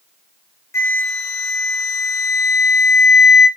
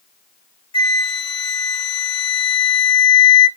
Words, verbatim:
(no speech)